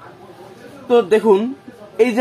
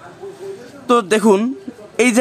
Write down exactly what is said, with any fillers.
তো দেখুন এই যে